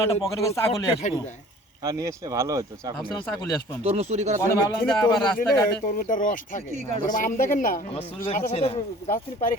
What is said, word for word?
একটা পকেটে করে চাকু নিয়ে আসবো আর নিয়ে আসলে ভালো হতো চাকু ভাবছিলাম চাকু নিয়ে আসবো তরমুজ চুরি করা পরে ভাবলাম যে আবার রাস্তাঘাটে তরমুজটা রস থাকে আম দেখেন না আমরা চুরি করে খাচ্ছি না গাছ থেকে পারি